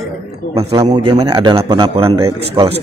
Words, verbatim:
Bang, selama ujian mana ada laporan-laporan dari sekolah?